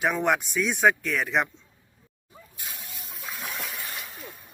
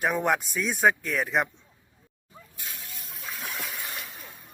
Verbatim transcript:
จังหวัดศรีสะเกษครับ